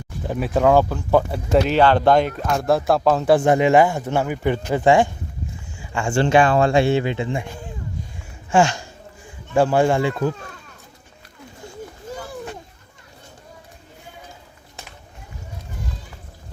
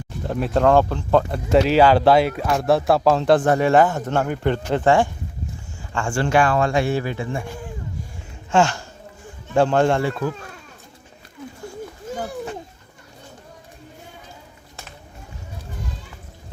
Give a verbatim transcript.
तर मित्रांनो आपण प तरी अर्धा एक अर्धा ता पाऊण तास झालेला आहे, अजून आम्ही फिरतोच आहे, अजून काय आम्हाला हे भेटत नाही. हा धमाल झाले खूप.